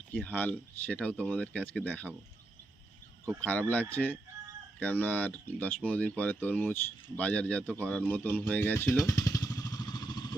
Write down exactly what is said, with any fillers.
কি হাল সেটাও তোমাদেরকে আজকে দেখাবো। খুব খারাপ লাগছে, কেননা আর দশ পনেরো দিন পরে তরমুজ বাজারজাত করার মতন হয়ে গেছিলো।